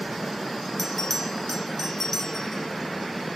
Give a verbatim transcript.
(no speech)